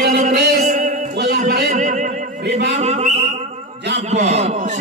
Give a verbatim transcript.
Bola pared, rebound, jump ball.